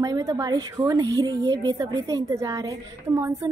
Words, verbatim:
मुंबई में तो बारिश हो नहीं रही है, बेसब्री से इंतज़ार है। तो मानसून